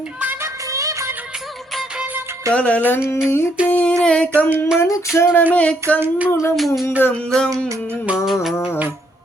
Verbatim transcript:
కలలన్నీ తీరే కమ్మని క్షణమే కన్నుల ముందందమ్మా.